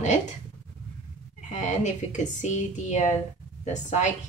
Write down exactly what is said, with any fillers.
it. And if you could see the uh, the side